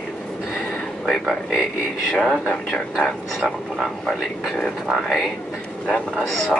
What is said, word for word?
Baik Pak Eisha, kami ucapkan selamat pulang balik ke tanah air dan asal